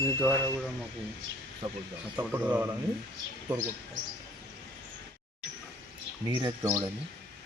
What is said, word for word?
మీ ద్వారా కూడా మాకు సపోర్ట్ సపోర్ట్ కావాలని కోరుకుంటున్నాను. నీరజ్ గౌడ్ అని